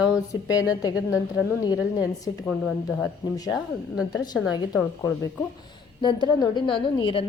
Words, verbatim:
ನಾವು ಸಿಪ್ಪೆಯನ್ನು ತೆಗೆದ ನಂತರನೂ ನೀರಲ್ಲಿ ನೆನೆಸಿಟ್ಕೊಂಡು ಒಂದು ಹತ್ತು ನಿಮಿಷ ನಂತರ ಚೆನ್ನಾಗಿ ತೊಳ್ಕೊಳ್ಬೇಕು. ನಂತರ ನೋಡಿ ನಾನು ನೀರನ್ನು